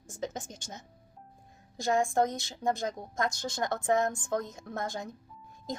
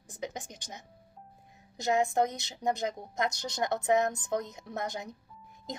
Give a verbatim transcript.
zbyt bezpieczne. Że stoisz na brzegu, patrzysz na ocean swoich marzeń i